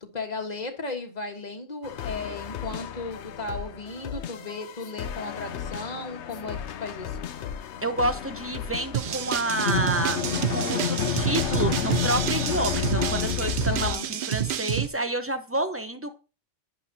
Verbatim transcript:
Tu pega a letra e vai lendo é, enquanto tu tá ouvindo, tu vê, tu lê com a tradução, como é que tu faz isso? Eu gosto de ir vendo com a o título no próprio idioma. Então, quando eu tô escutando uma música em francês, aí eu já vou lendo